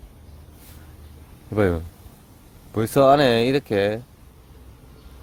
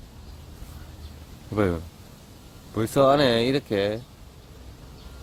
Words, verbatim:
봐요. 벌써 안에 이렇게